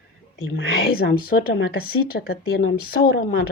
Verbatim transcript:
dia mahay izaho misaotra mankasitraka tena misaora mandra